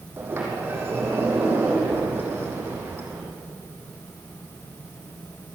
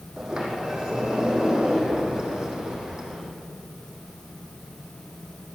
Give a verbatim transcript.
(no speech)